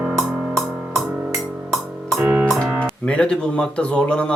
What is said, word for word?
Melodi bulmakta zorlanan